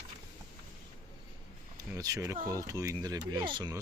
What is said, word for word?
Evet, şöyle koltuğu indirebiliyorsunuz.